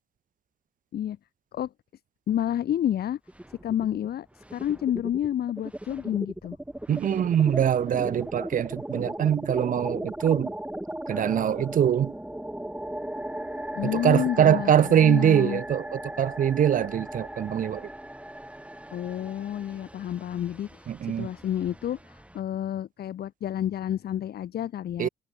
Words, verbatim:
Iya. Oh, malah ini ya, si Kambang Iwa sekarang cenderungnya malah buat jogging gitu. Mm-mm, udah udah dipakai untuk kebanyakan kalau mau itu ke danau itu untuk car Hmm, car car free day olahraga. untuk untuk car free day lah di Kembang Iwa gitu. Oh, iya iya, paham paham. Jadi Mm-mm. situasinya itu eh, kayak buat jalan-jalan santai aja kali ya.